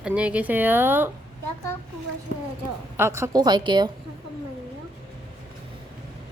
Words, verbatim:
안녕히 계세요. 약 갖고 가셔야죠. 아, 갖고 갈게요.